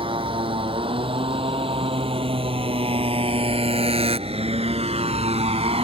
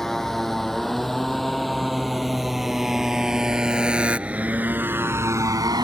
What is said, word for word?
(no speech)